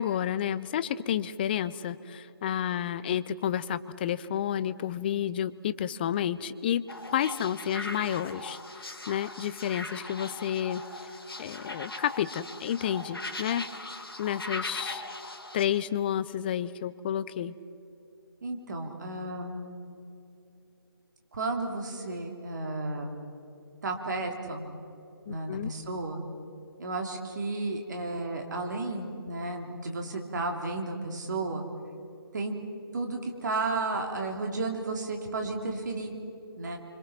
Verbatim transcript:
Agora, né, você acha que tem diferença, ah, entre conversar por telefone, por vídeo e pessoalmente? E quais são, assim, as maiores, né, diferenças que você, eh, capita, entende, né, nessas três nuances aí que eu coloquei? Então, hã, quando você, hã, tá perto, né, da Uhum, pessoa, eu acho que, eh, além, né, de você estar vendo a pessoa, tem tudo que tá, eh, rodeando você que pode interferir, né.